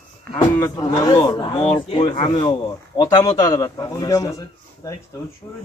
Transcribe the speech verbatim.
Hamma turgan bor, mol qo'y hamma bor. Otam o'tadi battar.